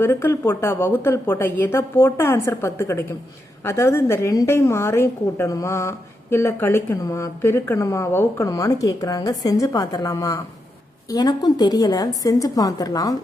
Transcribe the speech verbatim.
பெருக்கல் போட்டா வகுத்தல் போட்டா எதை போட்டா ஆன்சர் பத்து கிடைக்கும். அதாவது இந்த ரெண்டையும் மாறையும் கூட்டணுமா இல்ல கழிக்கணுமா பெருக்கணுமா வகுக்கணுமான்னு கேக்குறாங்க. செஞ்சு பாத்திரலாமா? எனக்கும் தெரியல, செஞ்சு பாத்திரலாம்.